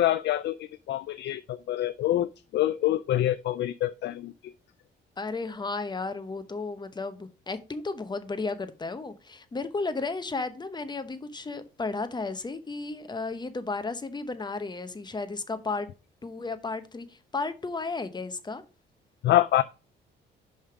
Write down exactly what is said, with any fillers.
राज यादव की भी कॉमेडी एक नंबर है, बहुत बहुत बहुत बढ़िया कॉमेडी करता है वो भी। अरे हाँ यार, वो तो मतलब एक्टिंग तो बहुत बढ़िया करता है वो। मेरे को लग रहा है शायद ना, मैंने अभी कुछ पढ़ा था ऐसे कि अ, ये दोबारा से भी बना रहे हैं ऐसी, शायद इसका पार्ट टू या पार्ट थ्री। पार्ट टू आया है क्या इसका? हाँ,